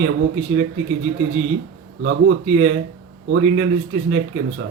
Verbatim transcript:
वो किसी व्यक्ति की जीते जी लागू होती है और इंडियन रजिस्ट्रेशन एक्ट के अनुसार